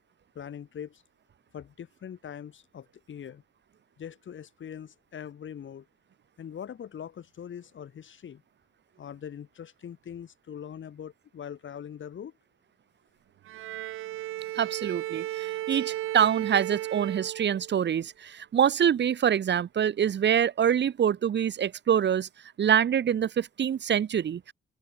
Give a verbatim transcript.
planning trips for different times of the year just to experience every mood. And what about local stories or history? Are there interesting things to learn about while traveling the route? Absolutely. Each town has its own history and stories. Mossel Bay, for example, is where early Portuguese explorers landed in the fifteenth century.